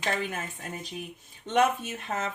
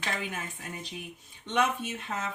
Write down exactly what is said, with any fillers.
Very nice energy. Love you have